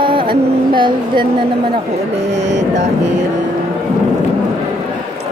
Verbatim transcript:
Unmelden na naman ako ulit dahil